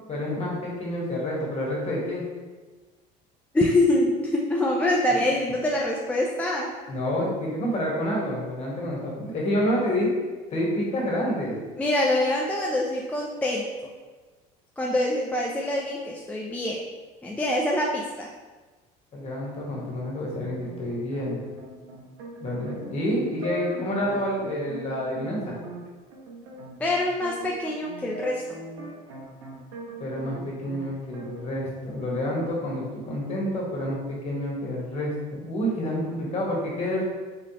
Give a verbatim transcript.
Pero es más pequeño que reto, ¿pero reto de qué? No, pero estaría diciéndote la respuesta. No, hay que comparar con algo. Lo levanto cuando está- Es que yo no te di, te di pistas grandes. Mira, lo levanto cuando estoy contento. Cuando es para decirle a alguien que estoy bien. ¿Entiendes? Esa es la pista. Lo levanto cuando tengo algo de saber que estoy bien. ¿Dónde? ¿Y? ¿Y qué, cómo era toda eh, la adivinanza? Pero es más pequeño que el resto. Pero es más pequeño que el resto. Lo levanto cuando estoy contento, pero es más pequeño que el resto. Uy, queda muy complicado porque queda